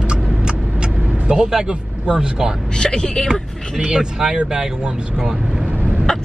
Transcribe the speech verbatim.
The whole bag of worms is gone. He ate my freaking The worms. entire bag of worms is gone.